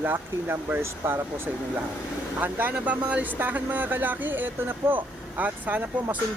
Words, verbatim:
lucky numbers para po sa inyong lahat. Handa na ba mga listahan mga kalaki? Ito na po. At sana po masundan